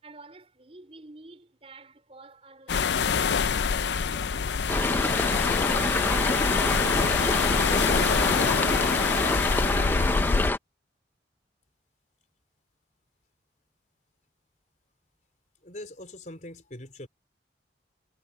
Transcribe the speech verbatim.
And honestly, we need that because our lives are so busy. There's also something spiritual